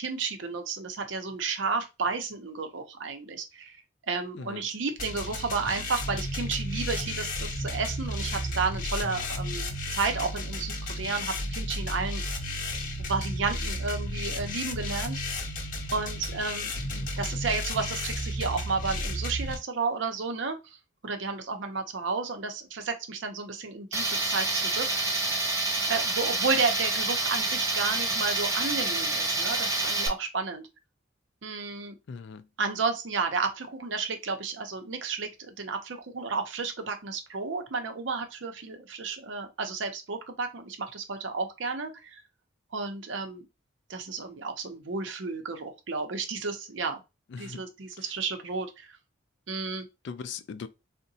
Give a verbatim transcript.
Kimchi benutzt und das hat ja so einen scharf beißenden Geruch eigentlich. Ähm, mhm. Und ich liebe den Geruch aber einfach, weil ich Kimchi liebe. Ich liebe es, das zu essen und ich hatte da eine tolle ähm, Zeit auch in, in Südkorea und habe Kimchi in allen Varianten irgendwie äh, lieben gelernt. Und ähm, das ist ja jetzt sowas, das kriegst du hier auch mal beim, im Sushi-Restaurant oder so, ne? Oder wir haben das auch manchmal zu Hause und das versetzt mich dann so ein bisschen in diese Zeit zurück. Äh, wo, obwohl der, der Geruch an sich gar nicht mal so angenehm ist, ne? Das ist irgendwie auch spannend. Mm, mhm. Ansonsten, ja, der Apfelkuchen, der schlägt, glaube ich, also nichts schlägt den Apfelkuchen oder auch frisch gebackenes Brot. Meine Oma hat früher viel frisch, äh, also selbst Brot gebacken und ich mache das heute auch gerne. Und ähm, das ist irgendwie auch so ein Wohlfühlgeruch, glaube ich, dieses, ja, dieses, dieses frische Brot. Mm. Du bist, du